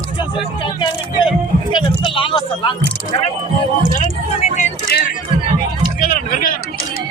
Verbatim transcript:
long వస్తా long